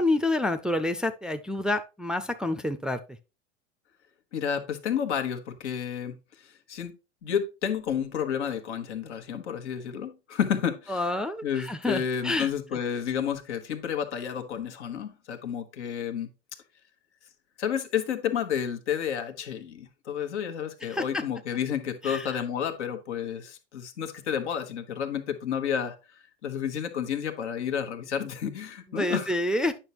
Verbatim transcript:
Sonido de la naturaleza te ayuda más a concentrarte? Mira, pues tengo varios, porque sien yo tengo como un problema de concentración, por así decirlo. Ah. Este, entonces, pues, digamos que siempre he batallado con eso, ¿no? O sea, como que, mm, ¿sabes? Este tema del T-D-A-H y todo eso, ya sabes que hoy como que dicen que todo está de moda, pero, pues pues, no es que esté de moda, sino que realmente, pues, no había la suficiente conciencia para ir a revisarte, ¿no? Sí, sí.